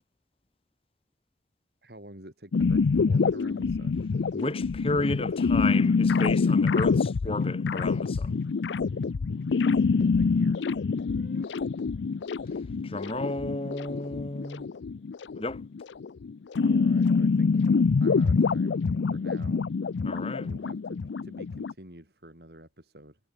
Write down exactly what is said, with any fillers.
How long does it take the Earth to orbit around the sun? Which period of time is based on the Earth's orbit around the sun? Drum roll. Yep. All right. To be continued for another episode.